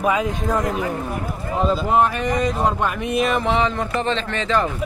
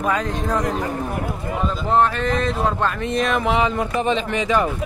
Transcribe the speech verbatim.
بعد شنو هذا اليوم؟ هذا بواحد واربعمية مال مرتضى الحميداوي.